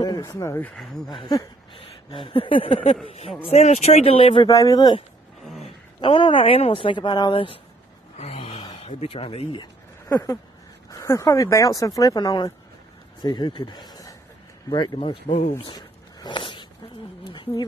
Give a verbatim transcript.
Let it snow. Santa's tree delivery, baby, look. I wonder what our animals think about all this. They'd be trying to eat it. Probably bouncing, flipping on it. See who could break the most bulbs.